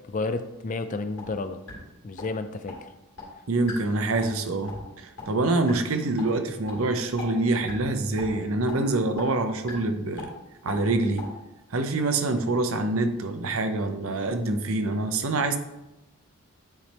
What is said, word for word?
اتغيرت مية وتمانين درجة، مش زي ما انت فاكر. يمكن انا حاسس اه. طب انا مشكلتي دلوقتي في موضوع الشغل دي احلها ازاي؟ يعني انا بنزل ادور على شغل ب... على رجلي. هل في مثلا فرص على النت ولا حاجة، ولا اقدم فين؟ انا اصلا انا عايز